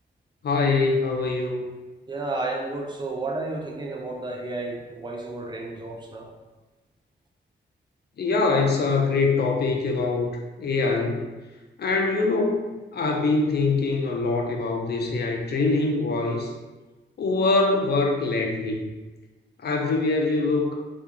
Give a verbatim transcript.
Hi, how are you? Yeah, I am good. So, what are you thinking about the A I voiceover training jobs now? Yeah, it's a great topic about A I. And you know, I've been thinking a lot about this A I training voice over work lately. Everywhere you look,